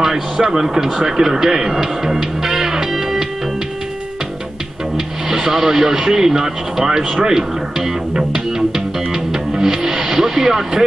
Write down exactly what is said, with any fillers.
by seven consecutive games. Masato Yoshii notched five straight. Rookie Octavio